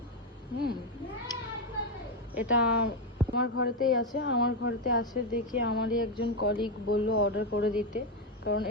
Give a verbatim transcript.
হুম এটা আমার ঘরেতেই আছে, আমার ঘরেতে আছে দেখি আমারই একজন কলিগ বললো অর্ডার করে দিতে, কারণ